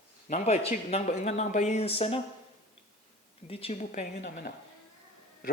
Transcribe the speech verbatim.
nang ba chik nang ba ngan nang ba yin sana di chi bu peng na mena